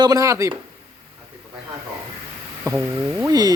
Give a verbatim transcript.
เออมันห้าสิบห้าสิบไปห้าสองโอ้โห